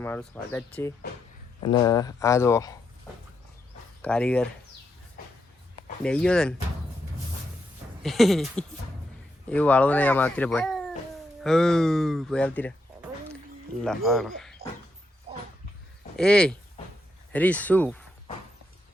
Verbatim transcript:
મારું સ્વાગત છે. અને આ જો કારીગર બેસી ગયો છે ને એવું વાળો નહીં આમ આવતી રે ભાઈ. હો ભાઈ આવતી રે લહાણ એ રીસુ